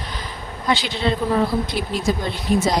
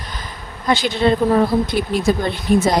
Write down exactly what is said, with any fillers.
আর সেটার আর কোনো রকম ক্লিপ নিতে পারিনি। যাই